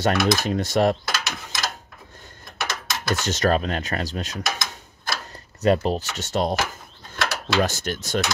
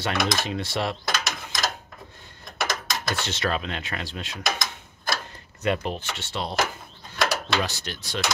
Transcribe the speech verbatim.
As I'm loosening this up, it's just dropping that transmission. That bolt's just all rusted. So if you